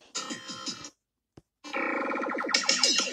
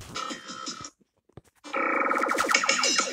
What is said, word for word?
(no speech)